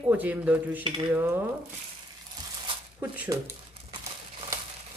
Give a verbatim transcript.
꼬집 넣어주시고요. 후추